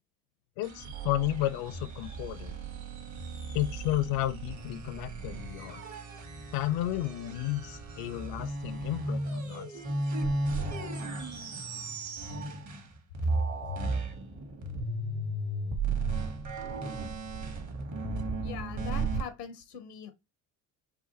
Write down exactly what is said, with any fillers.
It's funny but also comforting. It shows how deeply connected we are. Family leaves a lasting imprint on us. Yeah, that happens to me